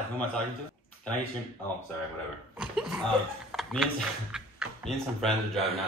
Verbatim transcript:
Who am I talking to? Can I use your... Oh, sorry, whatever. um, me, and some, me and some friends are driving out